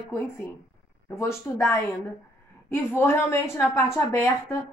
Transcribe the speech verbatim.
enfim, eu vou estudar ainda. E vou realmente na parte aberta